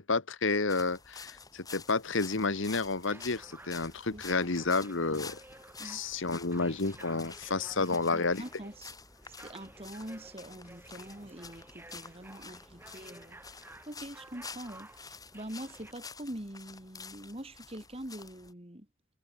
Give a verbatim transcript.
Pas très, euh, c'était pas très imaginaire, on va dire. C'était un truc réalisable euh, si on imagine qu'on fasse ça dans la C'est réalité. intense. C'est intense, envoûtant et t'étais vraiment impliqué. euh. Ok, je comprends, ouais. Ben moi, c'est pas trop, mais moi, je suis quelqu'un de...